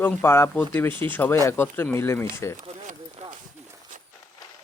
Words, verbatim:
এবং পাড়া প্রতিবেশী সবাই একত্রে মিলেমিশে।